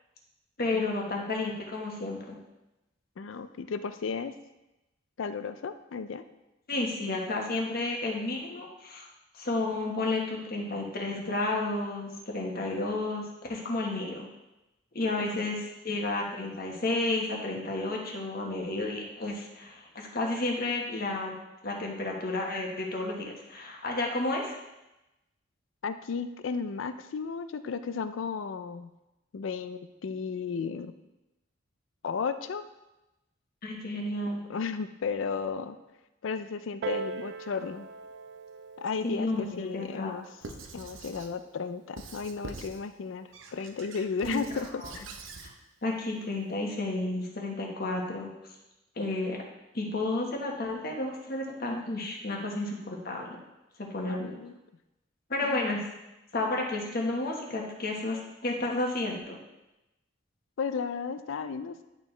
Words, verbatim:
pero no tan caliente como siempre. Ah, ok. De por sí es caluroso allá. Sí, sí, acá siempre el mínimo son, ponle tú treinta y tres grados, treinta y dos, es como el mínimo. Y a veces llega a treinta y seis, a treinta y ocho, a mediodía. Es, es casi siempre la, la temperatura de, de todos los días. ¿Allá cómo es? Aquí el máximo yo creo que son como veintiocho, Ay, qué genial. pero, pero sí se siente el bochorno. Hay Sí, días que muy sí temprano. hemos, hemos llegado a treinta. Ay, no me quiero imaginar. Treinta y seis grados. Aquí treinta y seis, treinta y cuatro, eh, tipo dos de la tarde, dos, tres de la tarde, uy, una cosa insoportable, se pone horrible. Pero bueno, estaba por aquí escuchando música, ¿qué, estás- qué estás haciendo? Pues la verdad estaba viendo